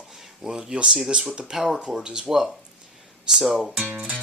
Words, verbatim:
Well, you'll see this with the power chords as well. So